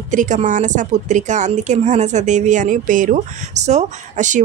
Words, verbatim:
పుత్రిక, మానస పుత్రిక, అందుకే మానసదేవి అని పేరు. సో శివ